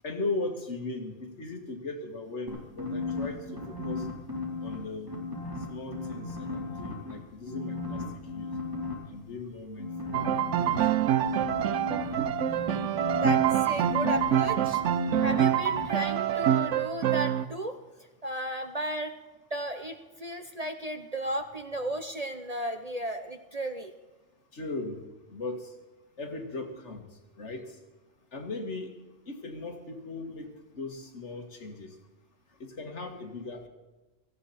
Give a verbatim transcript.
I know what you mean. It's easy to get overwhelmed, but I try to focus on the small things I can do, like reducing my plastic use and being more mindful. That's a good approach. Have you been trying to do that too? Uh, but uh, it feels like a drop in the ocean, uh, li- literally. True, but every drop counts, right? And maybe if enough people make those small changes, it can have a bigger.